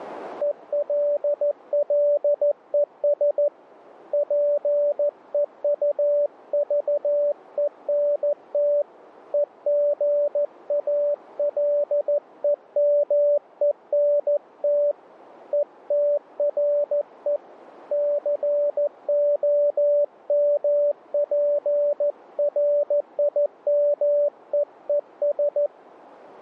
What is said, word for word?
(no speech)